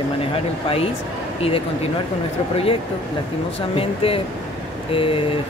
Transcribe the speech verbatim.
de manejar el país y de continuar con nuestro proyecto. Lastimosamente, eh,